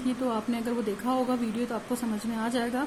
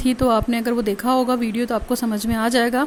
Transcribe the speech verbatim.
थी, तो आपने अगर वो देखा होगा वीडियो तो आपको समझ में आ जाएगा।